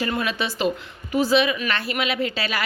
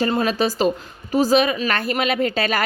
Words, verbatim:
म्हणत असतो, तू जर नाही मला भेटायला